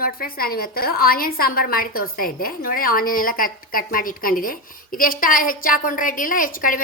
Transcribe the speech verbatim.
ನೋಡಿ ಫ್ರೆಂಡ್ಸ್, ನಾನು ಇವತ್ತು ಆನಿಯನ್ ಸಾಂಬಾರು ಮಾಡಿ ತೋರಿಸ್ತಾ ಇದ್ದೆ. ನೋಡಿ, ಆನಿಯನ್ ಎಲ್ಲ ಕಟ್ ಕಟ್ ಮಾಡಿ ಇಟ್ಕೊಂಡಿದೆ. ಇದು ಎಷ್ಟು ಹೆಚ್ಚು ಹಾಕೊಂಡ್ರೆ ಅಡ್ಡಿಲ್ಲ, ಹೆಚ್ಚು ಕಡಿಮೆ